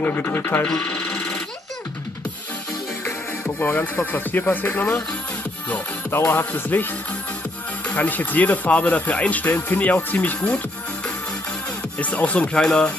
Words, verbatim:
gedrückt halten. Gucken wir mal ganz kurz, was hier passiert nochmal. So, dauerhaftes Licht. Kann ich jetzt jede Farbe dafür einstellen. Finde ich auch ziemlich gut. Ist auch so ein kleiner